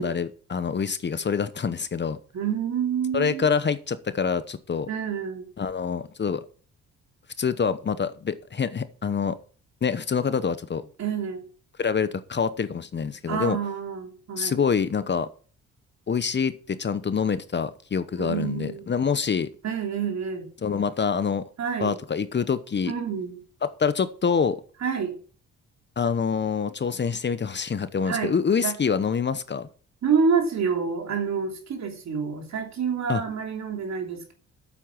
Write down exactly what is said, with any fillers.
だれ、あの、ウイスキーがそれだったんですけど、うーそれかん。ら入っちゃったから、ちょっうと、ん。あの、ちょっと、普通とはまたべ、へん、へんあの、ね、普通の方とはちょっとうん。比べると変わってるかもしれないですけあど、でも、あ、はい。すごい、なんか、美味しいってちゃんと飲めてた記憶うがあるんで、なん。もし、ええ、ええ、ええ、そのまた、あの、はい。バーとか行くとき、うん。あったらちょっと、はい。あのー挑戦してみてほしいなって思うんですけど、はい。ウ、ウイスキーや、は飲みますか？飲みますよ。あの、好きですよ。最近はああ、まり飲んでないですけど。